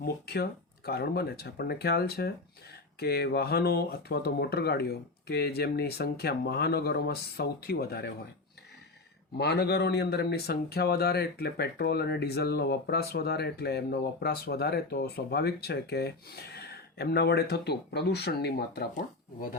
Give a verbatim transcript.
મુખ્ય કારણ બને છે. આપણને ખ્યાલ છે કે વાહનો અથવા તો મોટરગાડીઓ કે જેમની સંખ્યા મહાનગરોમાં સૌથી વધારે હોય, મહાનગરોની અંદર એમની સંખ્યા વધારે એટલે પેટ્રોલ અને ડીઝલનો વપરાશ વધારે, એટલે એમનો વપરાશ વધારે તો સ્વાભાવિક છે કે એમના વડે થતું પ્રદૂષણની માત્રા પણ વધારે.